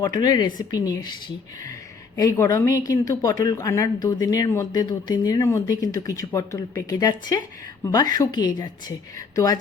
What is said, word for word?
পটলের রেসিপি নিয়ে এসেছি। এই গরমে কিন্তু পটল আনার দুদিনের মধ্যে দু তিন দিনের মধ্যে কিন্তু কিছু পটল পেকে যাচ্ছে বা শুকিয়ে যাচ্ছে। তো আজ